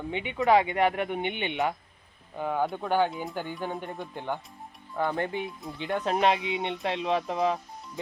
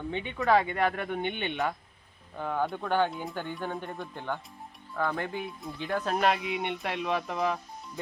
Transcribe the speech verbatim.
ಮಿಡಿ ಕೂಡ ಆಗಿದೆ, ಆದರೆ ಅದು ನಿಲ್ಲಿಲ್ಲ. ಅದು ಕೂಡ ಹಾಗೆ, ಎಂಥ ರೀಸನ್ ಅಂತೇಳಿ ಗೊತ್ತಿಲ್ಲ. ಮೇ ಬಿ ಗಿಡ ಸಣ್ಣಾಗಿ ನಿಲ್ತಾ ಇಲ್ವಾ ಅಥವಾ